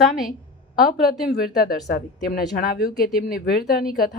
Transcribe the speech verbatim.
સામે અપ્રતિમ વીરતા દર્શાવી. તેમણે જણાવ્યું કે તેમની વીરતાની કથા